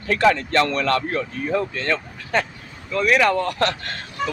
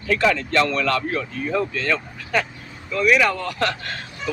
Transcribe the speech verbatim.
ထိတ်ကနေပြောင်းဝင်လာပြီးတော့ဒီဟဲ့ကိုပြန်ရောက်တော်သေးတာပေါ့